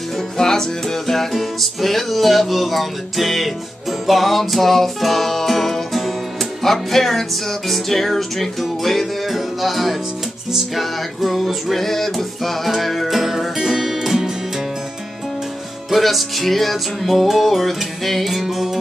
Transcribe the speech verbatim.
the closet of that split level on the day the bombs all fall. Our parents upstairs drink away their lives as the sky grows red with fire. But us kids are more than able